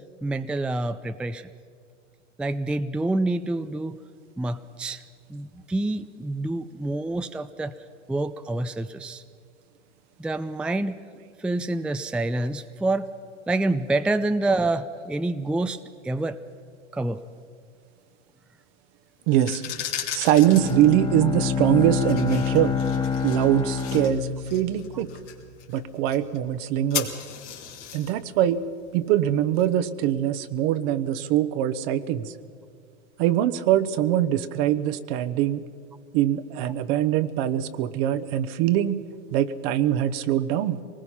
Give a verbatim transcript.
mental uh, preparation. Like they don't need to do much. We do most of the work ourselves. The mind fills in the silence for like and better than the any ghost ever cover. Yes, silence really is the strongest element here. Loud scares fade quick, but quiet moments linger. And that's why people remember the stillness more than the so called sightings. I once heard someone describe the standing in an abandoned palace courtyard and feeling like time had slowed down.